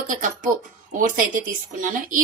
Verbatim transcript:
ఒక cup oats అయితే తీసుకున్నాను. ఈ